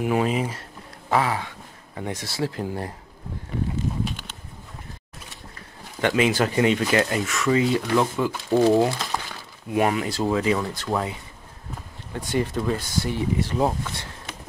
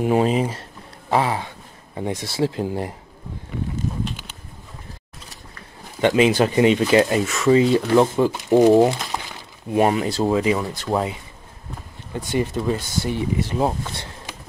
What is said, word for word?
Annoying. Ah, and there's a slip in there. That means I can either get a free logbook or one is already on its way. Let's see if the rear seat is locked.